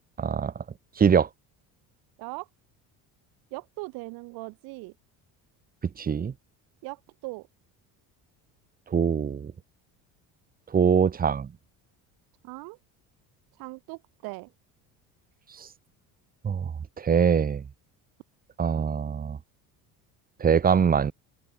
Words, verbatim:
아, 기력. 역? 역도 되는 거지. 그치. 역도. 도, 도장. 장? 장독대. 어, 대, 아, 대감만.